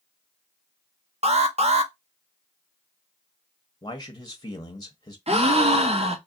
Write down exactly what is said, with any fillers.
Why should his feelings, his...